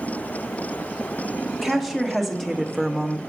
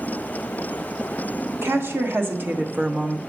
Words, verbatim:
Cashier hesitated for a moment.